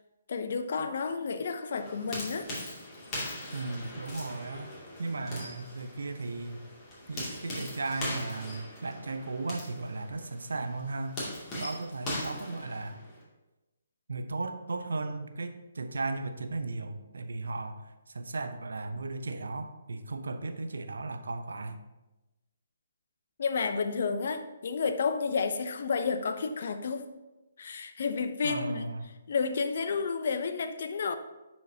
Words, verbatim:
Tại vì đứa con đó nghĩ là không phải của mình á. Ừ, đúng rồi á. Nhưng mà người kia thì những cái bạn trai mà bạn trai cũ á thì gọi là rất sẵn sàng luôn ha. Đó có thể nó gọi là người tốt tốt hơn cái chàng trai nhân vật chính là nhiều, tại vì họ sẵn sàng gọi là nuôi đứa trẻ đó vì không cần biết đứa trẻ đó là con của ai. Nhưng mà bình thường á, những người tốt như vậy sẽ không bao giờ có kết quả tốt. Tại vì phim Ờ, nữ chính sẽ luôn luôn về với nam chính thôi.